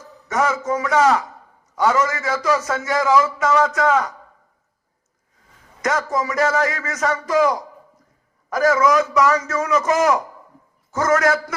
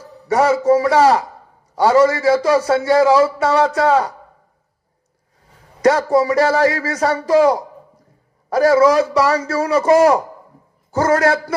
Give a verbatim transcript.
घर कोंबडा आरोळी देतो संजय राऊत नावाचा, त्या कोंबड्यालाही मी सांगतो, अरे रोज बांग देऊ नको खुरड्यात